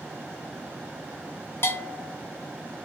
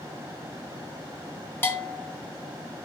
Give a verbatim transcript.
(no speech)